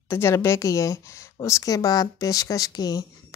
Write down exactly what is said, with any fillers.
तजर्बे किए। उसके बाद पेशकश की